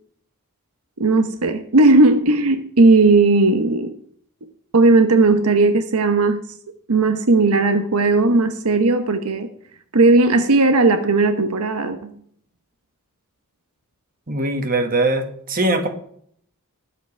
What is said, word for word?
no sé. Y obviamente me gustaría que sea más, más similar al juego, más serio, porque, porque bien, así era la primera temporada. Uy, la verdad, sí, no,